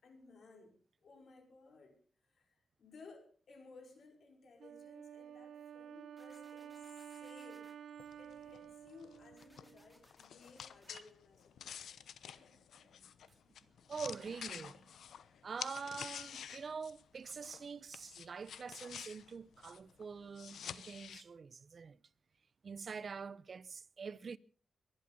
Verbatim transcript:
And man, oh my god, the emotional intelligence in that film was insane. It hits you as an adult way harder than as a kid. Oh, really? Um, you know, Pixar sneaks life lessons into colorful, entertaining stories, isn't it? Inside Out gets everything.